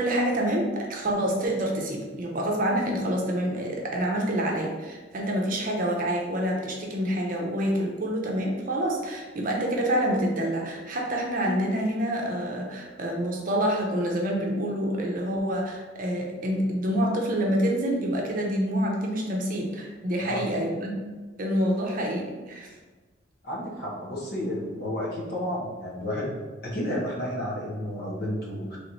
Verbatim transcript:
كل حاجه تمام خلاص تقدر تسيبه، يبقى غصب عنك ان خلاص تمام انا عملت اللي عليا، فانت مفيش حاجه وجعاك ولا بتشتكي من حاجه واكل كله تمام خلاص، يبقى انت كده فعلا بتتدلع. حتى احنا عندنا هنا مصطلح كنا زمان بنقوله اللي هو ان دموع الطفل لما تنزل يبقى كده دي دموعك دي مش تمثيل، دي حقيقه، آه. يبقى الموضوع حقيقي. عندك حق. بصي هو اكيد طبعا يعني الواحد اكيد هيبقى حنين على ابنه او بنته